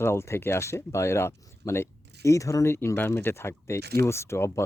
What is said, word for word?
থেকে আসে বা এরা মানে এই ধরনের এনভায়রনমেন্টে থাকতে ইউজ টু অভ্যস্ত।